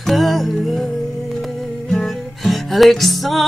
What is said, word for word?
Alexandre